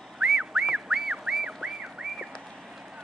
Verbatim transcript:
(no speech)